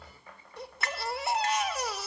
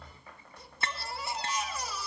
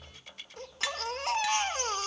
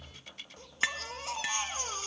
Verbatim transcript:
(no speech)